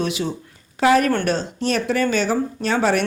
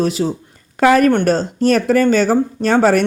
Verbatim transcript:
ചോദിച്ചു. കാര്യമുണ്ട്, നീ എത്രയും വേഗം ഞാൻ പറയുന്നത്